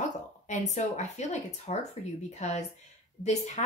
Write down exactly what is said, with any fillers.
struggle. And so I feel like it's hard for you because this